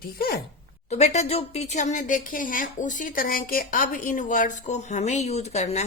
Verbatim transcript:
ठीक है। तो बेटा जो पीछे हमने देखे हैं उसी तरह के अब इन वर्ड्स को हमें यूज करना